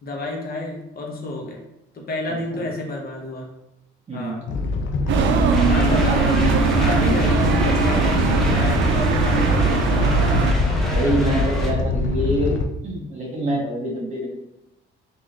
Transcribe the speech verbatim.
दवाई खाए और सो गए। तो पहला दिन तो ऐसे बर्बाद हुआ। हाँ। हम्म। आज वाला क्या सीन है, शादी के दिन ऐसे कैसे होगा कि टाइम पे कॉलेज आने का मन नहीं करेगा। भाई मैं तो यार ये, लेकिन मैं कभी भी जब भी